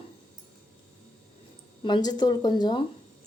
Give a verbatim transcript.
மஞ்சத்தூள் கொஞ்சம்,